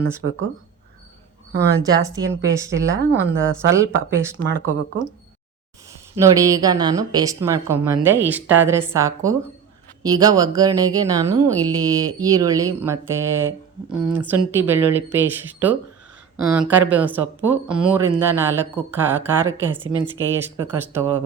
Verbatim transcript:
ಅನ್ನಿಸ್ಬೇಕು. ಜಾಸ್ತಿ ಏನು ಪೇಸ್ಟ್ ಇಲ್ಲ, ಒಂದು ಸ್ವಲ್ಪ ಪೇಸ್ಟ್ ಮಾಡ್ಕೋಬೇಕು. ನೋಡಿ ಈಗ ನಾನು ಪೇಸ್ಟ್ ಮಾಡ್ಕೊಂಬಂದೆ. ಇಷ್ಟಾದರೆ ಸಾಕು. ಈಗ ಒಗ್ಗರಣೆಗೆ ನಾನು ಇಲ್ಲಿ ಈರುಳ್ಳಿ ಮತ್ತು ಶುಂಠಿ ಬೆಳ್ಳುಳ್ಳಿ ಪೇಸ್ಟು, ಕರಿಬೇವು ಸೊಪ್ಪು, ಮೂರಿಂದ ನಾಲ್ಕು ಖಾರಕ್ಕೆ ಹಸಿಮೆಣಸಿಕಾಯಿ ಎಷ್ಟು ಬೇಕೋ ಅಷ್ಟು ತೊಗೊಳ್ಬೇಕು.